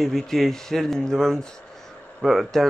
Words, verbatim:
Witajcie, serdecznie wam ten